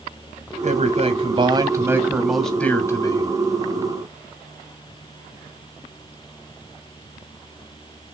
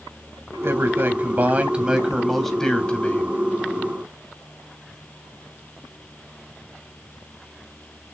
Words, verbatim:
Everything combined to make her most dear to me.